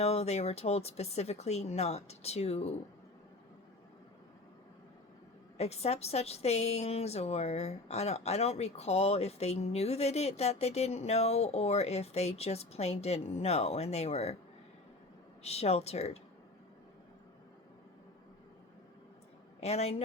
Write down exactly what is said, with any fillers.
No, they were told specifically not to accept such things, or I don't I don't recall if they knew that it that they didn't know, or if they just plain didn't know and they were sheltered. And I know